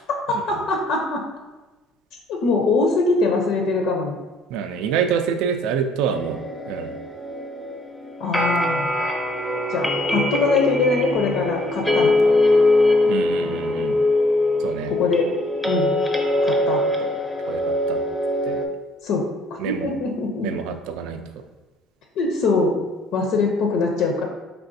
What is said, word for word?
もう多すぎて忘れてるかも。まあね、意外と忘れてるやつあるとは思う。うん。ああ。じゃあ、買っとかないといけないね、これから買ったら。うんうんうんうん。そうね。ここで、うん、買ったって。これ買ったって。そう。メモ、メモ貼っとかないと。そう。忘れっぽくなっちゃうから。